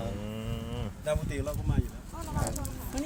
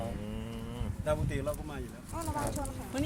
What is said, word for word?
ดาวบุตรีเราก็มาอยู่แล้ว